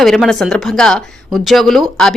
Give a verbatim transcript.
విరమణ సందర్భంగా ఉద్యోగులు